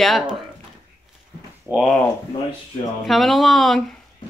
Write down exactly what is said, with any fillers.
Yeah. Right. Wow, nice job. Coming along.